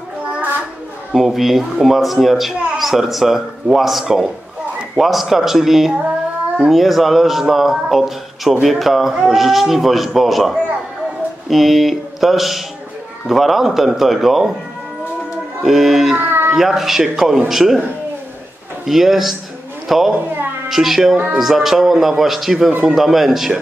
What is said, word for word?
mówi umacniać serce łaską. Łaska, czyli niezależna od człowieka życzliwość Boża. I też gwarantem tego, jak się kończy, jest to, czy się zaczęło na właściwym fundamencie.